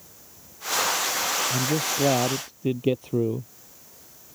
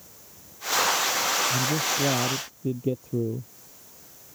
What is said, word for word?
I'm just glad it did get through.